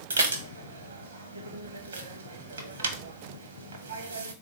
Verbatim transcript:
(no speech)